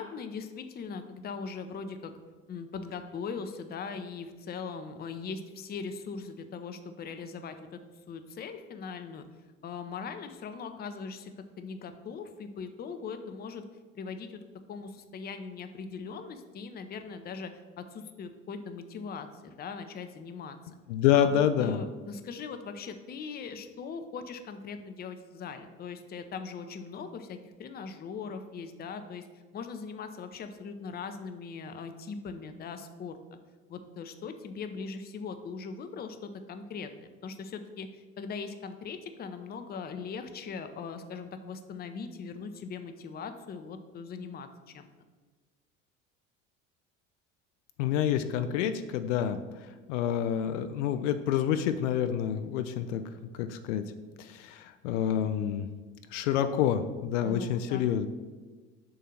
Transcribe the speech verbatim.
Действительно, когда уже вроде как м, подготовился, да, и в целом э, есть все ресурсы для того, чтобы реализовать вот эту свою цель финальную, э, морально все равно оказываешься как-то не готов, и по итогу это может приводить вот к такому состоянию неопределенности и, наверное, даже отсутствию какой-то мотивации, да, начать заниматься. А вот Да-да-да. э, скажи, вот вообще ты что хочешь конкретно делать в зале? То есть э, там же очень много всяких тренажеров есть, да, то есть можно заниматься вообще абсолютно разными а, типами, да, спорта. Вот э, что тебе ближе всего? Ты уже выбрал что-то конкретное? Потому что все-таки, когда есть конкретика, намного легче, э, скажем так, восстановить и вернуть себе мотивацию вот э, заниматься чем-то. У меня есть конкретика, да. Э, ну, это прозвучит, наверное, очень так, как сказать, эм, широко, да, очень Ну-ка. серьезно.